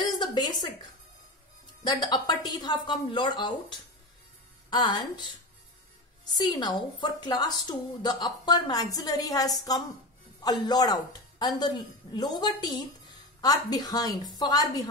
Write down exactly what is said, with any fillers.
This is the basic, that the upper teeth have come lot out. And see now, for class two, the upper maxillary has come a lot out. And the lower teeth are behind, far behind.